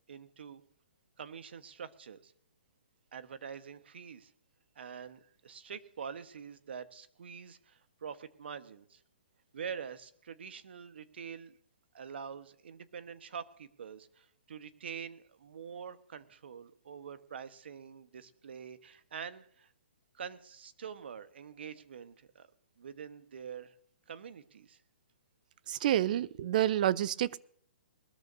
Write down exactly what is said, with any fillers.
into commission structures, advertising fees, and strict policies that squeeze profit margins, whereas traditional retail allows independent shopkeepers to retain more control over pricing, display, and customer engagement uh, within their communities. Still, the logistics